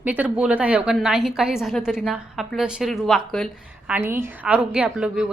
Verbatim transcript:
मी तर बोलत आहे का नाही काही झालं तरी ना आपलं शरीर वाकल आणि आरोग्य आपलं व्यवस्थित